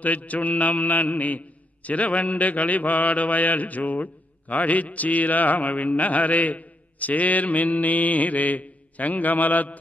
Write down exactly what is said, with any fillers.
சுண்ணம் நன்னி சிறவண்டு களிபாடு வயல் சூழ் காழிச்சீராம விண்ணகரே சேர்மின்னீரே செங்கமலத்